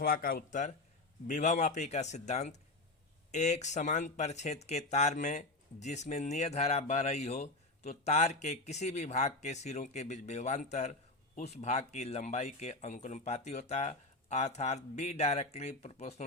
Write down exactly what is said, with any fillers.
अथवा का उत्तर विभवमापी का सिद्धांत। एक समान परिच्छेद के तार में जिसमें नियत धारा बह रही हो तो तार के किसी भी भाग के सिरों के बीच विभवांतर उस भाग की लंबाई के अनुक्रमानुपाती होता है, अर्थात बी डायरेक्टली प्रोपोर्शनल